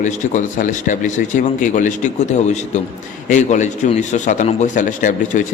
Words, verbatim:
কলেজটি কত সালে স্ট্যাবলিশ হয়েছে এবং এই কলেজটি কোথায় অবস্থিত? এই কলেজটি উনিশশো সাতানব্বই সালে স্ট্যাবলিশ হয়েছে।